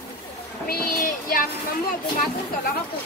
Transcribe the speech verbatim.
มียำมะม่วงปูม้ากุ้งสดแล้วก็ปู